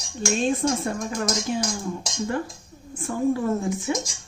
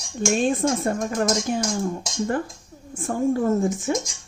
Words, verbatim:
லேசாக செவக்கிற வரைக்கும் இந்த சவுண்டு வந்துருச்சு.